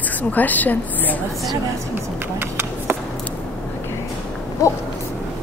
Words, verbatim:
Ask some questions. Yeah, let's start asking some questions. Okay. Oh.